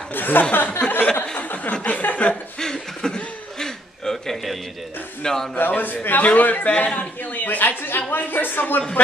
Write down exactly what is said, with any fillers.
Okay, okay, you did that. No, I'm not. That was do it, Ben. Wait, actually, I want to hear someone.